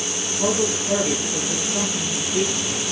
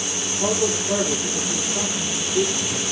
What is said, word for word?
What was the purpose? Because there's something to do.